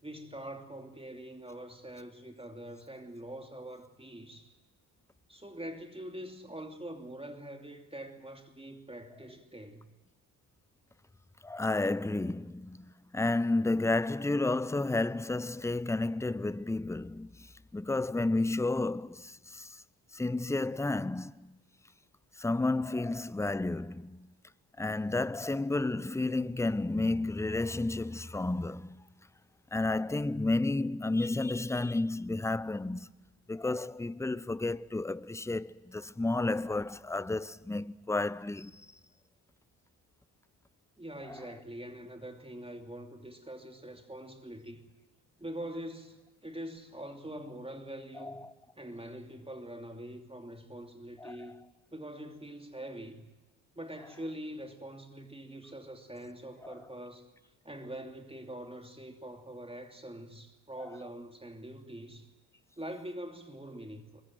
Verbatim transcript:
We start comparing ourselves with others and lose our peace. So, gratitude is also a moral habit that must be practiced daily. I agree. And the gratitude also helps us stay connected with people. Because when we show s- s- sincere thanks, someone feels valued. And that simple feeling can make relationships stronger. And I think many uh, misunderstandings be happens because people forget to appreciate the small efforts others make quietly. Yeah, exactly. And another thing I want to discuss is responsibility because it's, it is also a moral value, and many people run away from responsibility because it feels heavy. But actually, responsibility gives us a sense of purpose, and when we take ownership of our actions, problems, and duties, life becomes more meaningful.